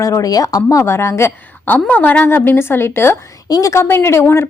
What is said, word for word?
ஓனருடைய அம்மா வராங்க. அம்மா வராங்க அப்படின்னு சொல்லிட்டு இங்க கம்பெனியுடைய ஓனர்